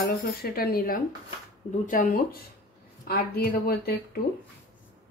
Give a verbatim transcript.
কালো সর্ষেটা নিলাম দু চামচ, আর দিয়ে দেবো এতে একটু